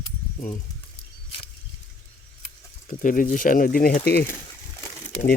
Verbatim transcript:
Hmm. Patuloy dyan sa ano, din hati eh. Hindi